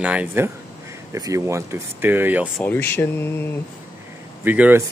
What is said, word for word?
Neither. If you want to stir your solution vigorously,